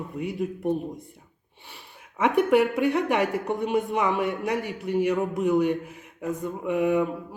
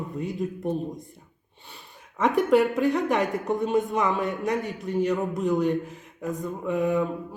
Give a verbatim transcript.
вийдуть полосся. А тепер пригадайте, коли ми з вами наліплені робили з